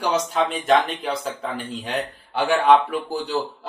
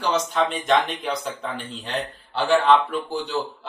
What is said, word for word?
अवस्था में जानने की आवश्यकता नहीं है। अगर आप लोग को जो